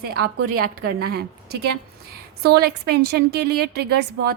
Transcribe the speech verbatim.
से आपको रिएक्ट करना है, ठीक है। सोल एक्सपेंशन के लिए ट्रिगर्स बहुत